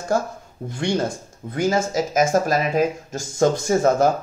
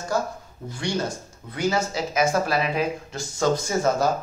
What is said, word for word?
का Venus Venus एक ऐसा प्लैनेट है जो सबसे ज्यादा